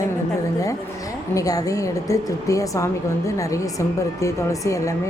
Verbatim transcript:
இருந்ததுங்க. இன்றைக்கி அதையும் எடுத்து திருப்தியாக சுவாமிக்கு வந்து நிறைய செம்பருத்தி துளசி எல்லாமே